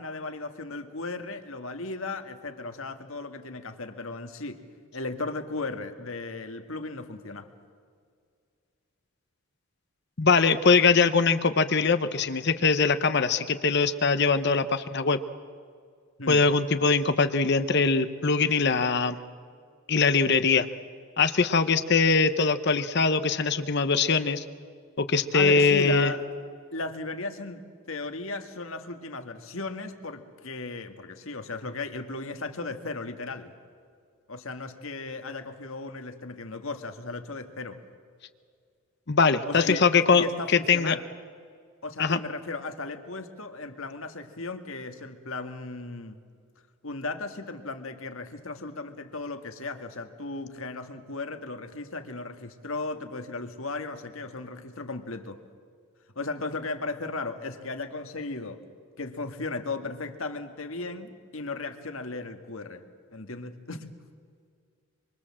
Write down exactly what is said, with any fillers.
de validación del Q R, lo valida, etcétera. O sea, hace todo lo que tiene que hacer, pero en sí, el lector de Q R del plugin no funciona. Vale, puede que haya alguna incompatibilidad, porque si me dices que desde la cámara sí que te lo está llevando a la página web, puede haber algún tipo de incompatibilidad entre el plugin y la, y la librería. ¿Has fijado que esté todo actualizado, que sean las últimas versiones? O que esté... Ver, sí, la, las librerías en teoría son las últimas versiones porque, porque sí, o sea, es lo que hay. El plugin está hecho de cero, literal. O sea, no es que haya cogido uno y le esté metiendo cosas, o sea, lo he hecho de cero. Vale, ¿te has fijado que, con, que tenga...? O sea, me refiero, hasta le he puesto en plan una sección que es en plan un, un datasheet, en plan de que registra absolutamente todo lo que se hace. O sea, tú generas un Q R, te lo registra, quién lo registró, te puedes ir al usuario, no sé qué, o sea, un registro completo. O sea, entonces lo que me parece raro es que haya conseguido que funcione todo perfectamente bien y no reacciona al leer el Q R, ¿entiendes?